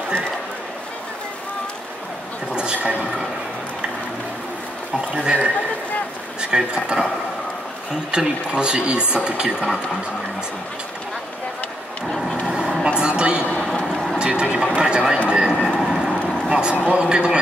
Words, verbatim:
で今年開幕、まあ、これでしっかり勝ったら本当に今年いいスタート切れたなって感じになりますので、きっと、まあ、ずっといいっていう時ばっかりじゃないんで、まあそこは受け止め